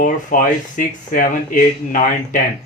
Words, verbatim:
four, five, six, seven, eight, nine, ten.